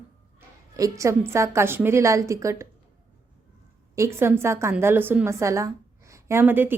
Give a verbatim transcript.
एक चमचा काश्मीरी लाल तिखट, एक चमचा कांदा लसूण मसाला, यामध्ये